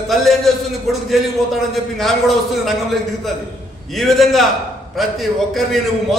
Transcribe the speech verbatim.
తల్లి ఏం చేస్తుంది, కొడుకు జైలుకి పోతాడని చెప్పి ఆమె కూడా వస్తుంది, రంగంలోకి దిగుతుంది. ఈ విధంగా ప్రతి ఒక్కరిని నువ్వు